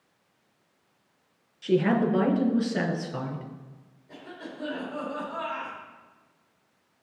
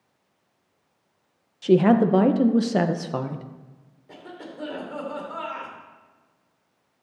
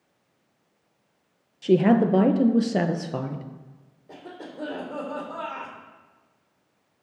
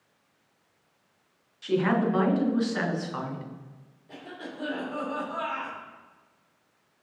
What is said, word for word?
She had the bite and was satisfied.